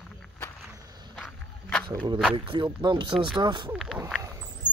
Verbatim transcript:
So look at the big field bumps and stuff.